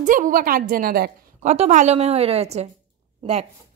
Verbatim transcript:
যে বুবা কাঁদছে না, দেখ কত ভালো মেয়ে হয়ে রয়েছে, দেখ।